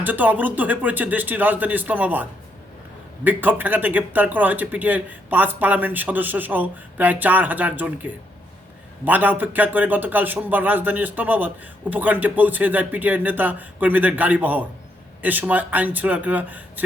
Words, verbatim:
যত অবরুদ্ধ হয়ে পড়েছে দেশটির রাজধানী ইসলামাবাদ। বিক্ষোভ ঠেকাতে গ্রেপ্তার করা হয়েছে পিটিআইয়ের পাঁচ পার্লামেন্ট সদস্য সহ প্রায় চার হাজার জনকে। বাধা উপেক্ষা করে গতকাল সোমবার রাজধানী ইসলামাবাদ উপকণ্ঠে পৌঁছে যায় পিটিআইয়ের নেতা কর্মীদের গাড়িবহর। এ সময় আইন শৃঙ্খলা